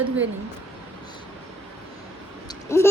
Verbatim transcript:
ধুয়ে নিই।